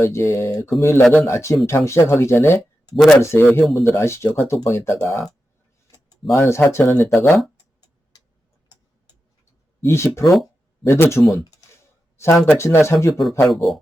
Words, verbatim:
이제 금요일 날은 아침 장 시작하기 전에 뭐라 그랬어요? 회원분들 아시죠? 카톡방에다가 만 사천 원에다가 이십 퍼센트 매도 주문. 상한가 첫날 삼십 퍼센트 팔고